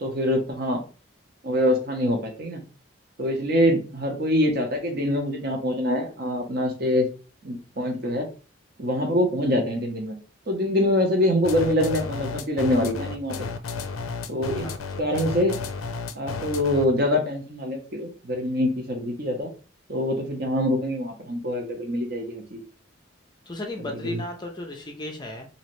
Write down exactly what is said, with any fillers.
तो फिर कहाँ व्यवस्था नहीं हो पाती है ना। तो इसलिए हर कोई ये चाहता है कि दिन में मुझे जहाँ पहुँचना है अ, अपना स्टे पॉइंट जो है वहाँ पर वो पहुँच जाते हैं दिन दिन में। तो दिन दिन में वैसे भी हमको गर्मी लगने मतलब सर्दी लगने वाली है नहीं वहाँ पर। तो इस कारण से आप ज़्यादा टेंशन ना लें फिर गर्मी की सर्दी की ज़्यादा। तो वो तो फिर जहाँ हम रुकेंगे वहाँ पर हमको अवेलेबल मिल ही जाएगी हर चीज़। तो सर ये सर्दी के लिए। बद्रीनाथ और जो ऋषिकेश है